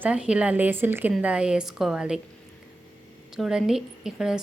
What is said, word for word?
ఇలా లేసుల కింద వేసుకోవాలి. చూడండి ఇక్కడ